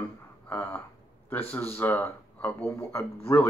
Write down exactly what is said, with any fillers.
Uh, this is uh, a, a really